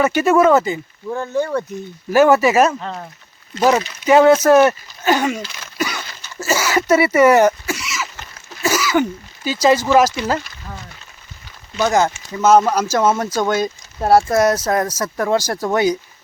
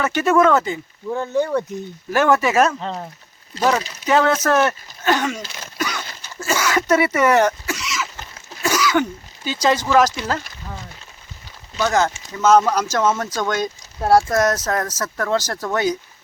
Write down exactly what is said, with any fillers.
किती गुरं होते? गुरं लय होती. लय होते का? बरं त्यावेळेस तरी ते तीस चाळीस गुरं असतील ना? बघा हे मा आमच्या मामांचं वय तर आता स सत्तर वर्षाचं वय